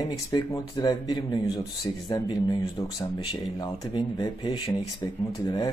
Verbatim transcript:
M-Expect Multidrive bir milyon yüz otuz sekizden bir milyon yüz doksan beşe elli altı bin ve Passion Expect Multidrive